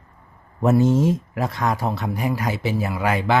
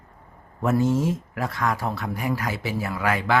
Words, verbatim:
วันนี้ราคาทองคำแท่งไทยเป็นอย่างไรบ้าง